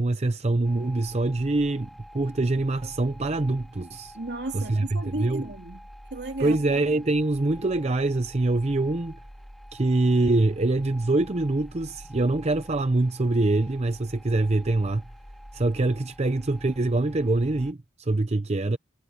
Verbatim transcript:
uma seção no Mubi só de curtas de animação para adultos. Nossa, Você já não sabia. percebeu? Que legal. Pois é, e tem uns muito legais, assim, eu vi um que ele é de dezoito minutos e eu não quero falar muito sobre ele, mas se você quiser ver, tem lá. Só quero que te pegue de surpresa, igual me pegou, eu nem li sobre o que que era.